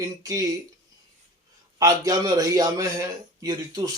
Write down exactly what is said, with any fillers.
इनकी आज्ञा में रहिया में है। ये ऋतु